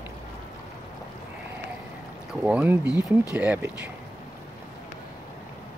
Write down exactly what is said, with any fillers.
Corned beef and cabbage.